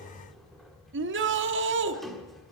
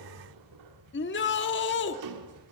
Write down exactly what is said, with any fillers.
No!